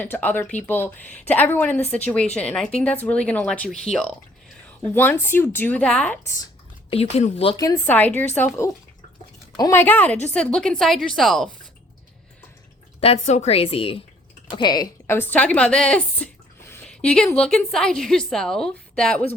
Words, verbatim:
to other people, to everyone in the situation. And I think that's really going to let you heal. Once you do that, you can look inside yourself. Oh, oh my God, it just said look inside yourself. That's so crazy. Okay, I was talking about this. You can look inside yourself. That was